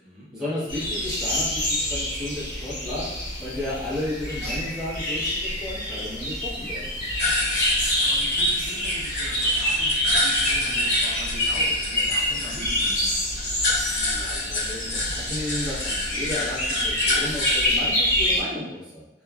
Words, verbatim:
Besonders wichtig ist da natürlich die Tradition der Sportler, bei der alle ihre Meinung sagen, welche Vorentscheidungen getroffen werden. Das jeder Situation aus der Gemeinschaft ihre Meinung äußert.